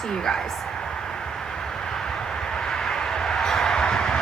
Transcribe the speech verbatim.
See you guys.